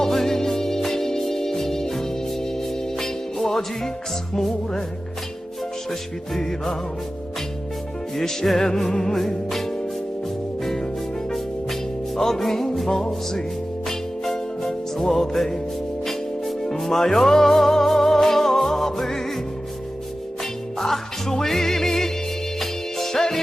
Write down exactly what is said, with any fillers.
Młodzik z chmurek prześwitywał jesienny. Od mimozy złotej majowy, ach czułymi